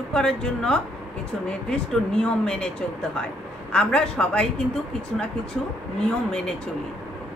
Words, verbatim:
করার জন্য কিছু নির্দিষ্ট নিয়ম মেনে চলতে হয়। আমরা সবাই কিন্তু কিছু না কিছু নিয়ম মেনে চলি।